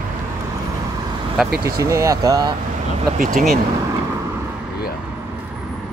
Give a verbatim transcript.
Tapi di sini agak lebih dingin.